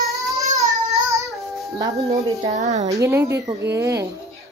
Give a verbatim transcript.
बाबू no बेटा ये नहीं देखोगे।